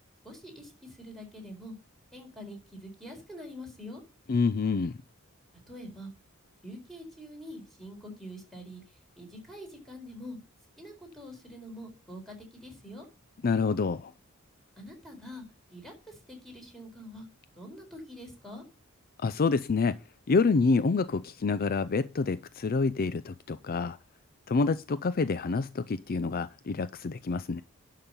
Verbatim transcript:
少し意識するだけでも変化に気づきやすくなりますよ。うんうん、例えば休憩中に深呼吸したり、短い時間でも好きなことをするのも効果的ですよ。なるほど。あなたがリラックスできる瞬間はどんな時ですか？あ、そうですね。夜に音楽を聴きながらベッドでくつろいでいる時とか、友達とカフェで話す時っていうのがリラックスできますね。